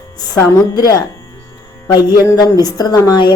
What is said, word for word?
സമുദ്ര പര്യന്തം വിസ്തൃതമായ